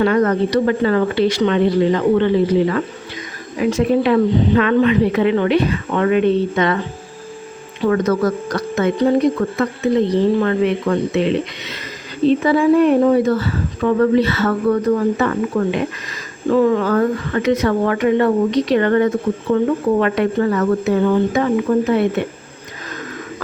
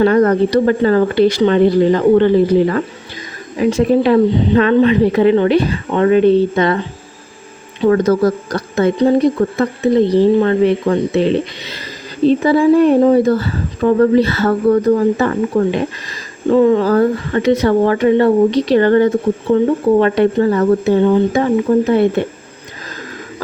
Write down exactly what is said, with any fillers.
ಚೆನ್ನಾಗಾಗಿತ್ತು. ಬಟ್ ನಾನು ಅವಾಗ ಟೇಸ್ಟ್ ಮಾಡಿರಲಿಲ್ಲ, ಊರಲ್ಲಿ ಇರಲಿಲ್ಲ. ಆ್ಯಂಡ್ ಸೆಕೆಂಡ್ ಟೈಮ್ ನಾನು ಮಾಡಬೇಕಾದ್ರೆ ನೋಡಿ ಆಲ್ರೆಡಿ ಈ ಥರ ಒಡೆದೋಗಕ್ಕೆ ಆಗ್ತಾಯಿತ್ತು. ನನಗೆ ಗೊತ್ತಾಗ್ತಿಲ್ಲ ಏನು ಮಾಡಬೇಕು ಅಂತೇಳಿ. ಈ ಥರನೇ ಏನೋ ಇದು ಪ್ರಾಬಬ್ಲಿ ಆಗೋದು ಅಂತ ಅಂದ್ಕೊಂಡೆ. ನೋ ಅಟ್ಲೀಸ್ಟ್ ಆ ವಾಟ್ರೆಲ್ಲ ಹೋಗಿ ಕೆಳಗಡೆ ಅದು ಕುತ್ಕೊಂಡು ಕೋವಾ ಟೈಪ್ನಲ್ಲಿ ಆಗುತ್ತೇನೋ ಅಂತ ಅಂದ್ಕೊತಾ ಇದ್ದೆ.